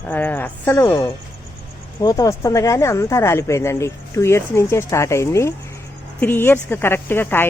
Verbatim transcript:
అస్సలు పూత వస్తుంది కానీ అంతా రాలిపోయిందండి. టూ ఇయర్స్ నుంచే స్టార్ట్ అయింది. త్రీ ఇయర్స్కి కరెక్ట్గా కాయ